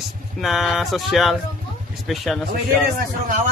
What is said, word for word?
na sosyal, special na sosyal.